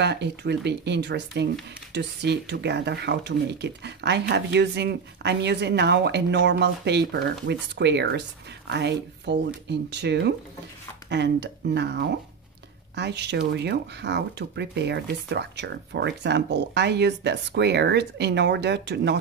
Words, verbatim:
Uh, it will be interesting to see together how to make it. I have using, I'm using now a normal paper with squares. I fold in two, and now I show you how to prepare the structure. For example, I use the squares in order to not